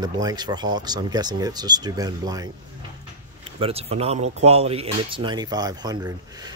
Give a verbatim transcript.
The blanks for Hawks, I'm guessing it's a Steuben blank. But it's a phenomenal quality, and it's ninety-five hundred.